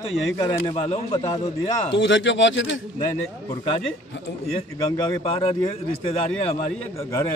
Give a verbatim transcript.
तो यहीं का रहने वाला हूँ, बता दो दिया। तो उधर क्यों पहुँचे थे? नहीं नहीं पुरका जी, ये गंगा के पार और ये रिश्तेदारी है हमारी, ये घर है।